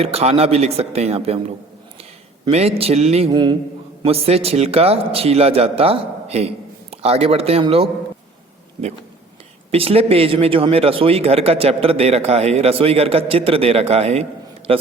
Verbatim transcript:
फिर खाना भी लिख सकते हैं यहाँ पे हम लोग। मैं छिलनी हूँ, मुझसे छिलका छीला जाता है। आगे बढ़ते हैं हम लोग। देखो पिछले पेज में जो हमें रसोई घर का चैप्टर दे रखा है, रसोई घर का चित्र दे रखा है,